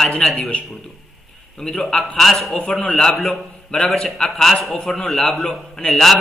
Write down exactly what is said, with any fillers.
આજના દિવસ પૂરતું. તો મિત્રો આ ખાસ ઓફરનો લાભ લો, બરાબર છે. આ ખાસ ઓફરનો લાભ લો અને લાભ